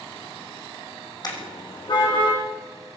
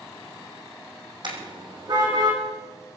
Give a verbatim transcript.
(no speech)